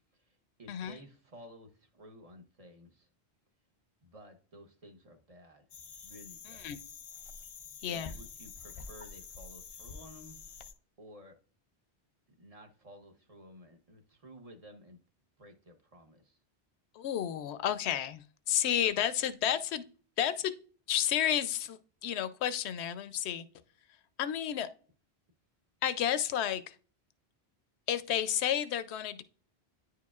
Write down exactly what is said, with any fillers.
If Mm-hmm. they follow through on things, but those things are bad, really bad, Mm. Yeah. then would you prefer they follow through on them, or not follow through them and through with them and break their promise? Ooh, okay. See, that's a that's a that's a serious, you know, question there. Let me see. I mean, I guess like if they say they're going to